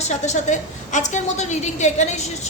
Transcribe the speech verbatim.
সাথে সাথে আজকের মতো রিডিংটা এখানেই শেষ